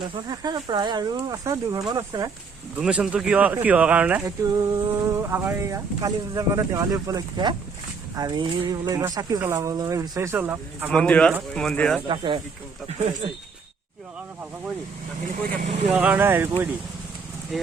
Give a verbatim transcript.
প্ৰায় আৰু আছে দুঘৰমান আছে। ডনেশ্যনটো কিয় কিহৰ কাৰণে? এইটো আমাৰ কালী পূজা মানে দেৱালী উপলক্ষে আমি বোলে এইবাৰ চাকি জ্বলাবলৈ বিচাৰিছো অলপ মন্দিৰত মন্দিৰত তাকে কিহৰ কাৰণে ভালকৈ কৈ দি কিহৰ কাৰণে হেৰি কৈ দি